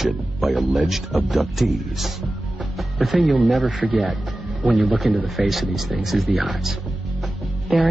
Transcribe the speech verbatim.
by alleged abductees. The thing you'll never forget when you look into the face of these things is the eyes.